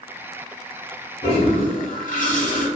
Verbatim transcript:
(no speech)